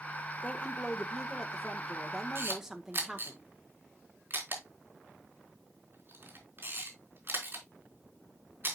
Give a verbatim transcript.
Go and blow the bugle at the front door, then they'll know something's happened.